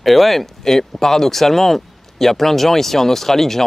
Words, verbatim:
Et ouais, et paradoxalement, il y a plein de gens ici en Australie que j'ai